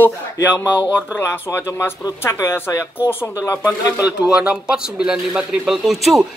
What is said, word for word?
Yang mau order langsung aja Mas Bro chat ya saya nol delapan dua dua enam empat sembilan lima tujuh tujuh.